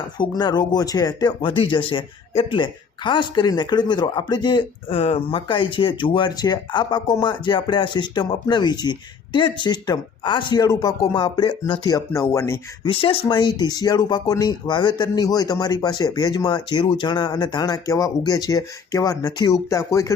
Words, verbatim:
ફૂગના રોગો છે તે વધી જશે. એટલે ખાસ કરીને ખેડૂત મિત્રો આપણે જે મકાઈ છે, જુવાર છે, આ પાકોમાં જે આપણે આ સિસ્ટમ અપનાવી છીએ તે જ સિસ્ટમ આ શિયાળુ પાકોમાં આપણે નથી અપનાવવાની. વિશેષ માહિતી શિયાળુ પાકોની વાવેતરની હોય તમારી પાસે, ભેજમાં જીરું, ચણા અને ધાણા કેવા ઉગે છે, કેવા નથી ઉગતા, કોઈ